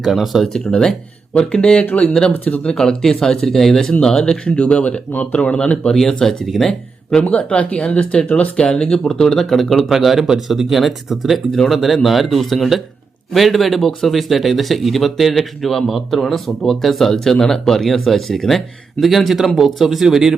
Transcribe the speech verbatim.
കാണാൻ സാധിച്ചിട്ടുള്ളത്. Working day ആയിട്ടുള്ള ഇന്ധനം ചിത്രത്തിന് കളക്ട് ചെയ്യാൻ സാധിച്ചിരിക്കുന്നത് ഏകദേശം നാല് ലക്ഷം രൂപ വരെ മാത്രമാണെന്നാണ് ഇപ്പോൾ അറിയാൻ സാധിച്ചിരിക്കുന്നത്. പ്രമുഖ ട്രാക്കിംഗ് അനലിസ്റ്റ് ആയിട്ടുള്ള സ്കാനിംഗ് പുറത്തുവിടുന്ന കണക്കുകൾ പ്രകാരം പരിശോധിക്കുകയാണ് ചിത്രത്തിന് ഇതിനോടൊപ്പം തന്നെ നാല് ദിവസം കൊണ്ട് വേൾഡ് വൈഡ് ബോക്സ് ഓഫീസിലായിട്ട് ഏകദേശം ഇരുപത്തിയേഴ് ലക്ഷം രൂപ മാത്രമാണ് സ്വന്തമാക്കാൻ സാധിച്ചതെന്നാണ് ഇപ്പോൾ അറിയാൻ സാധിച്ചിരിക്കുന്നത്. എന്തൊക്കെയാണ് ചിത്രം ബോക്സ് ഓഫീസിൽ വലിയൊരു